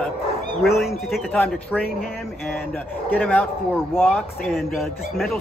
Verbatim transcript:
uh, willing to take the time to train him and uh, get him out for walks and uh, just mental